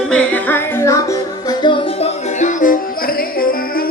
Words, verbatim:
ไม่ให้รับก็จนต้องรับ